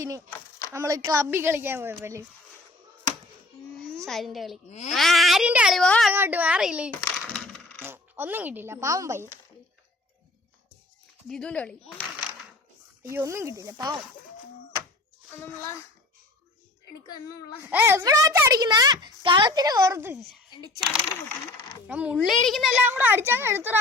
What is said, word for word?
ഇനി നമ്മള് ക്ലബ്ബിൽ കളിക്കാൻ പോയപ്പോലെ സാരിന്റെ കളി ആരിന്റെ കളി പോ അങ്ങോട്ട് മാറിയില്ലേ ഒന്നും കിട്ടിയില്ല പാവം പയ്യ ജിതുന്റെ കളി അയ്യോ ഒന്നും കിട്ടിയില്ല പാവം അടിക്കുന്ന കളത്തിന് പുറത്ത് മുള്ളിരിക്കുന്ന എല്ലാം കൂടെ അടിച്ചങ്ങ് എടുത്ത